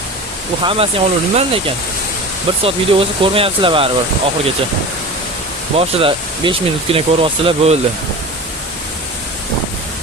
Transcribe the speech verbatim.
Bu hammasining olib nima ekan? bir soat video bo'lsa ko'rmayapsizlar baribir oxirgacha. Boshida besh minutgina ko'ryapsizlar bo'ldi.